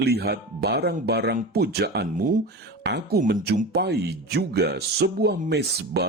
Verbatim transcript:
Lihat barang-barang pujaan-mu, aku menjumpai juga sebuah mezbah